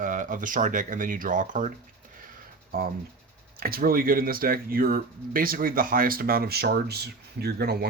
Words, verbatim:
uh, of the Shard deck, and then you draw a card. Um, it's really good in this deck. You're basically the highest amount of shards you're going to want